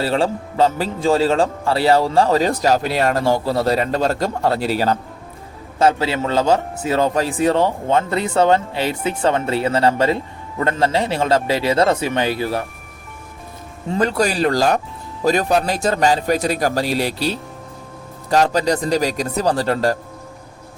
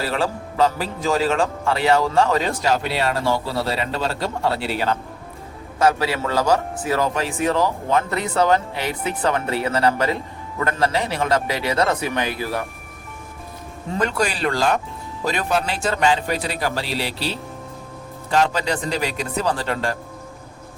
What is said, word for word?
ജോലികളും പ്ലംബിംഗ് ജോലികളും അറിയാവുന്ന ഒരു സ്റ്റാഫിനെയാണ് നോക്കുന്നത്. രണ്ടുപേർക്കും അറിഞ്ഞിരിക്കണം. താല്പര്യമുള്ളവർ zero five zero one three seven eight six seven three എന്ന നമ്പറിൽ ഉടൻ തന്നെ നിങ്ങളുടെ അപ്ഡേറ്റ് ചെയ്ത റെസ്യൂം അയക്കുക. ഉമ്മൽക്കോയിലുള്ള ഒരു ഫർണിച്ചർ മാനുഫാക്ചറിംഗ് കമ്പനിയിലേക്ക് കാർപ്പൻറ്റേഴ്സിൻ്റെ വേക്കൻസി വന്നിട്ടുണ്ട്.